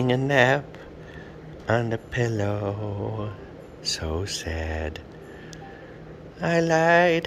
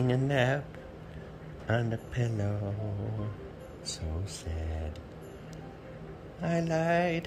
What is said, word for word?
A nap on the pillow, so sad. I lied